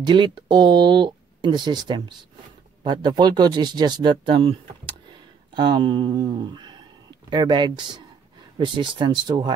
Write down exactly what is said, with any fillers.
delete all in the systems. But the fault codes is just that um, um, airbags resistance too high.